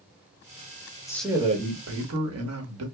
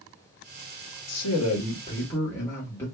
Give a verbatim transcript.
Said I eat paper, and I've